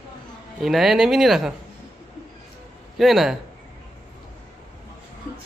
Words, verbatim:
इनाया ने भी नहीं रखा, क्यों इनाया?